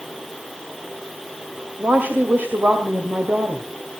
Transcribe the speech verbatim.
Why should he wish to rob me of my daughter?